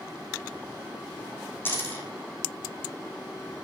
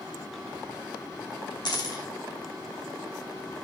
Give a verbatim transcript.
(no speech)